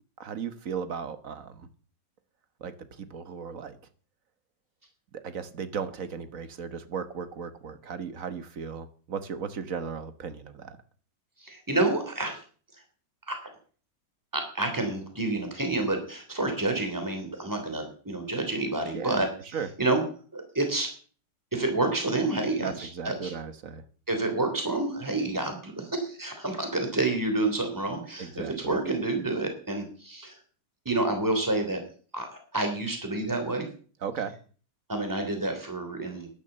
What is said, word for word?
How do you feel about, um, like, the people who are, like th I guess they don't take any breaks, they're just work, work, work, work. How do you how do you feel? What's your what's your general opinion of that? You know, I I I can give you an opinion, but as far as judging, I mean, I'm not gonna, you know, judge anybody, Yeah, but, for sure. you know, it's if it works for them, hey, That's that's exactly what that's I would say. if it works for 'em, hey, I'm I'm not gonna tell you you're doing something wrong. If it's Exactly. working, dude, do it, and, you know, I will say that I I used to be that way. Okay. I mean, I did that for in